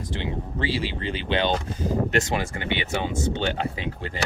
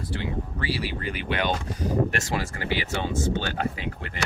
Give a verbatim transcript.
It's doing really, really well. This one is going to be its own split, I think, within